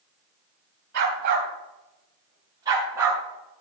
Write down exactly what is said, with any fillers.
(no speech)